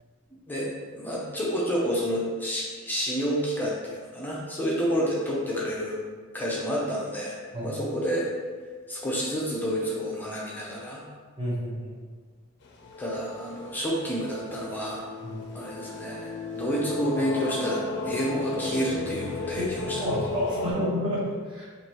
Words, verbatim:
で、まあ、ちょこちょこそのし試用機会っていうのかな、そういうところで取ってくれる会社もあったんで、まあ、そこで少しずつドイツ語を学びながら、うん。ただあのショッキングだったのは、うん。あれですね、ドイツ語を勉強したら英語が消えるっていう体験をした。ああ。